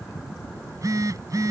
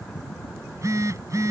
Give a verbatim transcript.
(no speech)